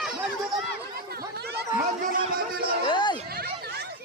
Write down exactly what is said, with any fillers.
Manjula Manjula